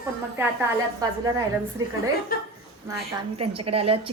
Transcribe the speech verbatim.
पण मग ते आता आल्यात बाजूला राहिला दुसरीकडे. मग आता आम्ही त्यांच्याकडे आल्या